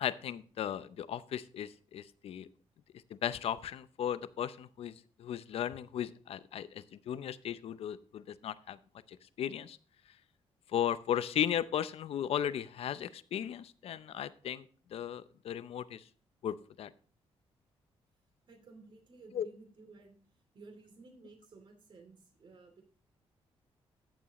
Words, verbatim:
I think the the office is is the is the best option for the person who is who is learning, who is uh, uh, at the junior stage, who do, who does not have much experience. For for a senior person who already has experience, then I think the the remote is good for that. I completely agree with you, and your reasoning makes so much sense. Uh,